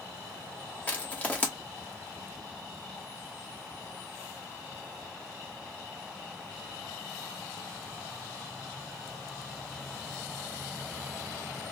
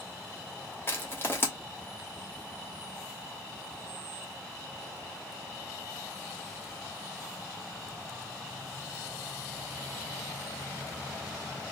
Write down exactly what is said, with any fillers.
(no speech)